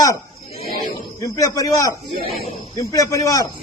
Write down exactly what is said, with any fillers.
पिंपळे परिवार पिंपळे परिवार